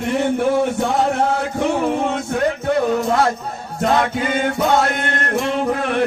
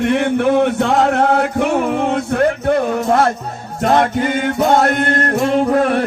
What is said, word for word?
હિન્દુ સારા ખુશ જાગી ભાઈ ઉભ